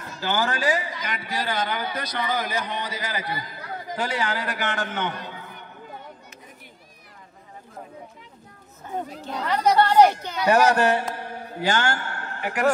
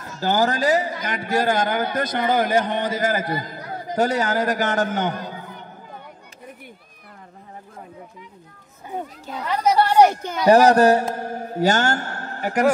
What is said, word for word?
Dorale, got gear around the Shonda, home the Veracu. Tolly Anna the garden no. Yan, I can